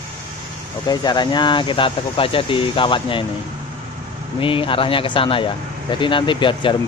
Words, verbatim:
Oke, caranya kita tekuk aja di kawatnya ini. Ini arahnya ke sana ya. Jadi nanti biar jarum